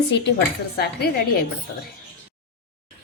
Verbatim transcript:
ಸೀಟಿ ಹೊಡ್ಸಿದ್ರೆ ಸಾಕ್ರಿ, ರೆಡಿ ಆಗಿಬಿಡ್ತದೆ ರೀ.